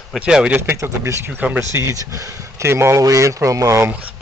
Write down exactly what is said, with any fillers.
But yeah, we just picked up the Miss Cucumber seeds. Came all the way in from um,